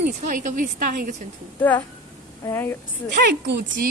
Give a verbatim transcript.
你抽到一个 V star 一个全图。对啊，好像有是太古籍。